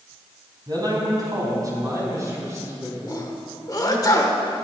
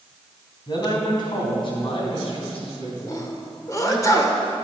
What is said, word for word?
Then I went home to my mistress to wait.